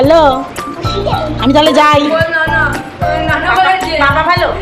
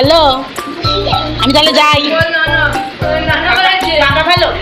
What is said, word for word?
Hello, আমি তাহলে যাই।